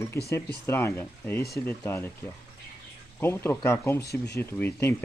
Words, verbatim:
O que sempre estraga é esse detalhe aqui, ó. Como trocar, como substituir. Tem